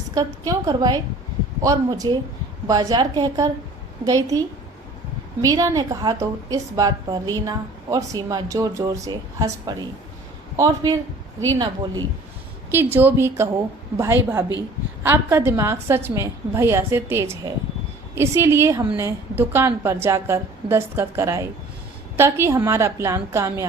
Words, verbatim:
दस्तखत क्यों करवाए और मुझे बाजार कहकर गई थी? मीरा ने कहा तो इस बात पर रीना और सीमा जोर जोर से हंस पड़ी और फिर रीना बोली कि जो भी कहो भाई भाभी, आपका दिमाग सच में भैया से तेज है, इसीलिए हमने दुकान पर जाकर दस्तखत कराए ताकि हमारा प्लान कामयाब